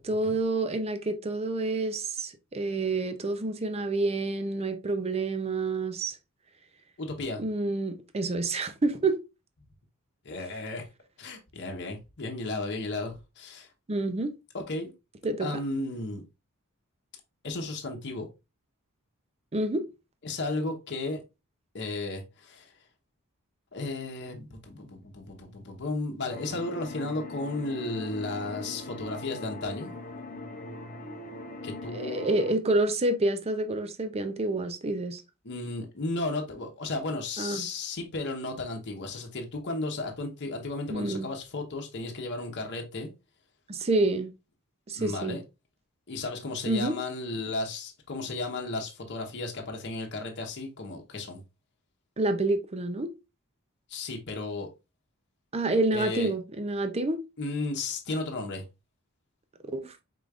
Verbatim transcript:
todo, en la que todo es, eh, todo funciona bien, no hay problemas. Utopía. Mm, eso es. Eh, Bien, bien, bien hilado, bien hilado. Ujú, Ok. te toca. am, es un sustantivo. Ujú, Es algo que... eh, eh, pu- pu- pu- pu- pu- pu- pu- pu- pu- pum. Vale, es algo relacionado con las fotografías de antaño que tú... Eh, eh, color sepia, estas de color sepia antiguas, dices. Mm, no, no, te- o sea, bueno, Ah, sí, pero no tan antiguas. Es decir, tú cuando, sa- tú anti- antiguamente cuando mm, sacabas fotos tenías que llevar un carrete, sí, sí, ¿vale? sí. Y sabes cómo se Ujú. llaman las, cómo se llaman las fotografías que aparecen en el carrete así, como que son. La película, ¿no? Sí, pero Ah, el eh, negativo, el negativo. mm, s- tiene otro nombre. Uf.